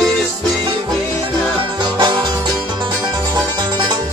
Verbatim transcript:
(no speech)